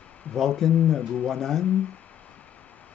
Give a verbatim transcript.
Vulcan Guanan